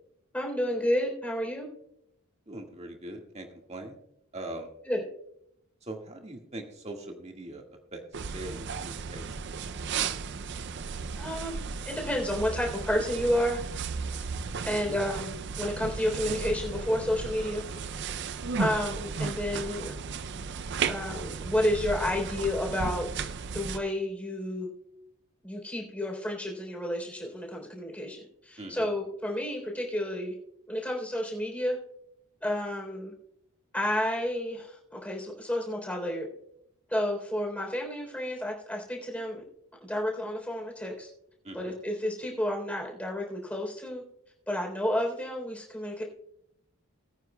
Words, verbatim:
I'm doing good. How are you? Doing pretty good, can't complain. Um, Good. so how do you think social media affects daily communication? Um, it depends on what type of person you are, and um, when it comes to your communication before social media, um, and then um, what is your idea about the way you you keep your friendships and your relationships when it comes to communication? Mhm. So for me, particularly when it comes to social media, um, I okay, so so it's multi-layered. So for my family and friends, I I speak to them directly on the phone or text. But if, Mhm. if it's people I'm not directly close to, but I know of them, we s- communicate